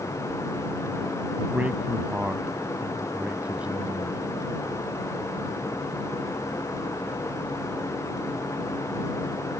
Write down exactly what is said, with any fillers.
Break your heart, break your dream.